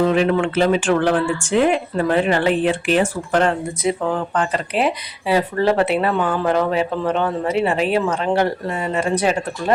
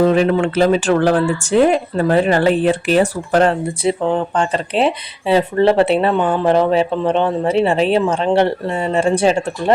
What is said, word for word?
ரெண்டு மூணு கிலோமீட்டர் உள்ளே வந்துச்சு. இந்த மாதிரி நல்லா இயற்கையாக சூப்பராக இருந்துச்சு. இப்போ பார்க்குறக்கே ஃபுல்லாக பார்த்திங்கன்னா மாமரம், வேப்ப மரம் அந்த மாதிரி நிறைய மரங்கள் நிறைஞ்ச இடத்துக்குள்ளே